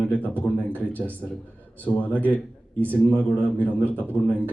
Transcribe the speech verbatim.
అంటే తప్పకుండా ఎంకరేజ్ చేస్తారు. సో అలాగే ఈ సినిమా కూడా మీరు అందరూ తప్పకుండా ఎంకరేజ్